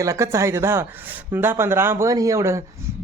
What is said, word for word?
कसं आहे ते दहा दहा पंधरा आंबन एवढं